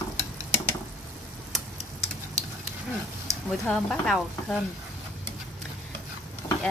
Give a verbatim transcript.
Mùi thơm bắt đầu thơm.